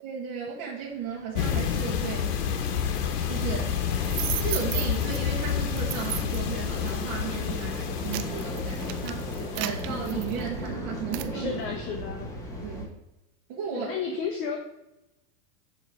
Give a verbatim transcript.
对对，我感觉可能好像还是会就是这种电影，就因为它是特效嘛，就会好像画面还是挺好的，我感觉它呃到影院看的话，可能是是的，是的。对，不过我那你平时